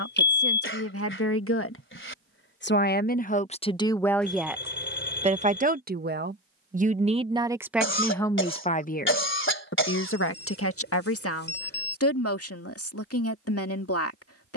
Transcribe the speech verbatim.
It since we have had very good. So I am in hopes to do well yet. But if I don't do well, you need not expect me home these five years. Ears erect to catch every sound, stood motionless, looking at the men in black.